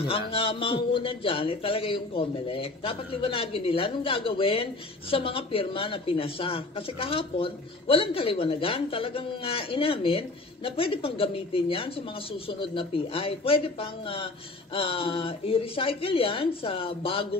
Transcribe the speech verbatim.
Ang uh, mauuna dyan, eh, talaga yung COMELEC. Dapat liwanagin nila anong gagawin sa mga pirma na pinasa. Kasi kahapon, walang kaliwanagan. Talagang uh, inamin na pwede pang gamitin yan sa mga susunod na P I. Pwede pang uh, uh, i-recycle yan sa bago